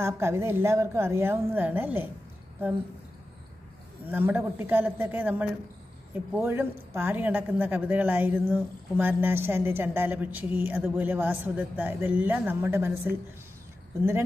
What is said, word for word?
ആ കവിത എല്ലാവർക്കും അറിയാവുന്നതാണ് അല്ലേ? അപ്പം നമ്മുടെ കുട്ടിക്കാലത്തൊക്കെ നമ്മൾ എപ്പോഴും പാടി നടക്കുന്ന കവിതകളായിരുന്നു കുമാരനാശാൻ്റെ ചണ്ടാല ഭിക്ഷുകി, അതുപോലെ വാസവദത്ത. ഇതെല്ലാം നമ്മുടെ മനസ്സിൽ ഒന്ന് രണ്ട്